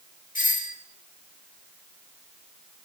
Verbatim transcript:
(no speech)